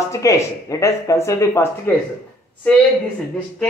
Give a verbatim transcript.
First case, let us consider the first case. Say this distance